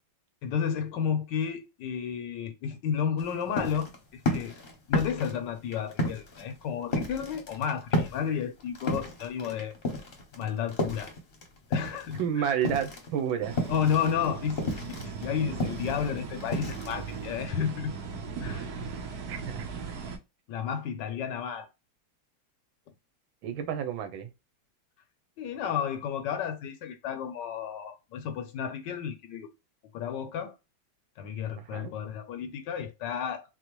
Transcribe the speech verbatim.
Entonces es como que, eh, y lo, lo, lo malo es que no tenés alternativa a Riquelme, es como Riquelme o Macri. Macri es tipo sinónimo de maldad pura. Maldad pura. Oh, no, no, dice, si alguien es el diablo en este país es Macri, ¿eh? La mafia italiana mal. ¿Y qué pasa con Macri? Y no, y como que ahora se dice que está como, como es oposición a Riquelme y quiere ocupar a Boca, también quiere recuperar el poder de la política y está